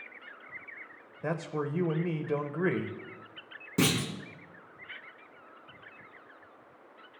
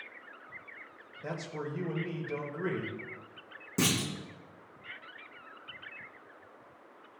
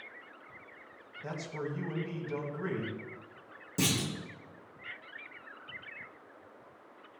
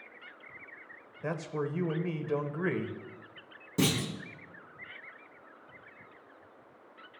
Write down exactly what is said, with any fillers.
That's where you and me don't agree.